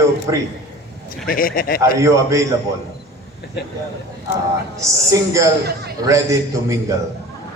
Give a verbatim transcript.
Free. Are you available? Uh, single, ready to mingle.